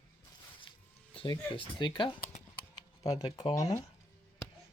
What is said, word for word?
Take the sticker by the corner